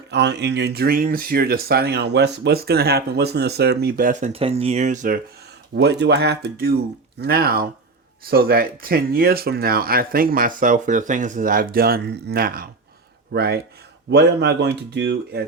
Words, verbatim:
on in your dreams, you're deciding on what's what's going to happen, what's going to serve me best in ten years, or what do I have to do now so that ten years from now I thank myself for the things that I've done now, right? What am I going to do in